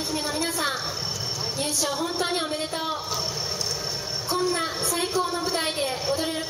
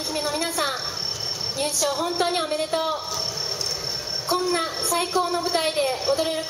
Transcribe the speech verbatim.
姫の皆さん、優勝本当におめでとう。こんな最高の舞台で踊れる